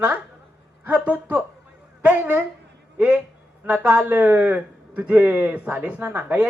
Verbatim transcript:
ना हाँ तो तो काही नाही ए नकाल तुझे सालेस ना नांगा